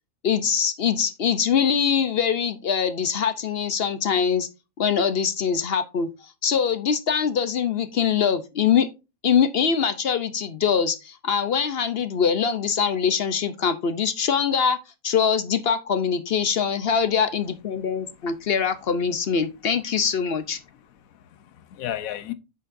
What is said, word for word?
it's it's it's really very um disheartening sometimes when all these things happen. So distance doesn't weaken love, immu immu immaturity does, and when handled well, long distance relationship can produce stronger trust, deeper communication, healthier independence and clearer commitment. Thank you so much. Yeah, yeah.